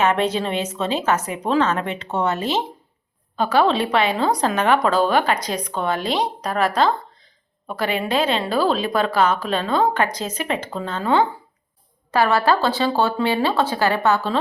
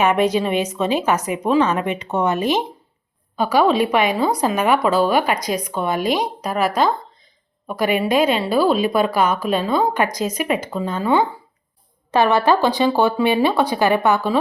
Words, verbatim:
క్యాబేజీని వేసుకొని కాసేపు నానబెట్టుకోవాలి. ఒక ఉల్లిపాయను సన్నగా పొడవుగా కట్ చేసుకోవాలి. తర్వాత ఒక రెండే రెండు ఉల్లిపొరక ఆకులను కట్ చేసి పెట్టుకున్నాను. తర్వాత కొంచెం కొత్తిమీరను కొంచెం కరివేపాకును